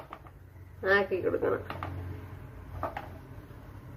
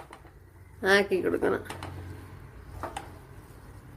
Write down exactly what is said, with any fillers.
ആക്കി കൊടുക്കണം.